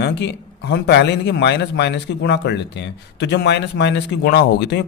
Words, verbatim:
कि हम पहले इनके माइनस माइनस की गुणा कर लेते हैं, तो जब माइनस माइनस की गुणा होगी तो ये